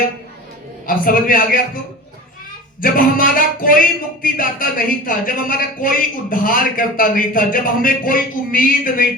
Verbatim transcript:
अब समझ में आ गया आपको? जब हमारा कोई मुक्तिदाता नहीं था, जब हमारा कोई उद्धार करता नहीं था, जब हमें कोई उम्मीद नहीं